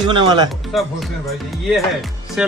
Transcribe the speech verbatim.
होने वाला है सब होते हैं भाई जी। ये है